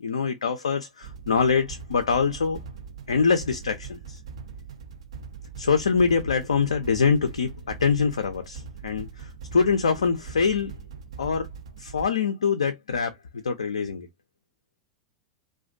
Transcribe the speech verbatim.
You know, it offers knowledge but also endless distractions. Social media platforms are designed to keep attention for hours, and students often fail or fall into that trap without realizing it.